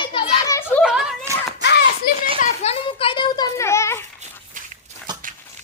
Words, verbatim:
તમારે શું આ સ્લીપ નહીં કાઢવાનું હું કહી દઉં તમને